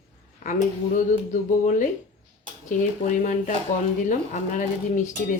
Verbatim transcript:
আমি গুঁড়ো দুধ দেবো বলে চিনির পরিমাণটা কম দিলাম। আপনারা যদি মিষ্টি বেশি